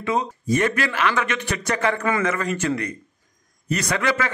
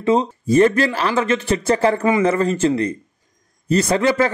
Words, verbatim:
ABN Andhra Jyothi చర్చా కార్యక్రమం నిర్వహించింది. ఈ సర్వే ప్రకారం